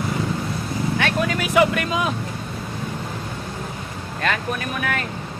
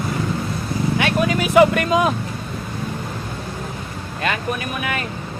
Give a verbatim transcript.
Nay, kunin mo yung sobre mo. Ayan, kunin mo, Nay.